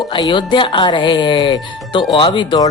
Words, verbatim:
अयोध्या आ रहे हैं तो और भी दौड़